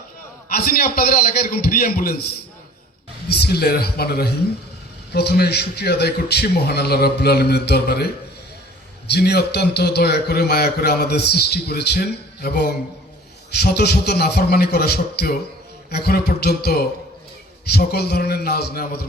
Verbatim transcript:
আসেনি আপনাদের এলাকায় এরকম ফ্রি অ্যাম্বুলেন্স? বিসমিল্লাহির রহমানির রহিম। প্রথমে শুকরিয়া আদায় করছি মহান আল্লাহ রাব্বুল আলামিনের দরবারে, যিনি অত্যন্ত দয়া করে মায়া করে আমাদের সৃষ্টি করেছেন এবং শত শত নাফরমানি করা সত্ত্বেও এখনো পর্যন্ত সকল ধরনের নাজ নেয়ামতের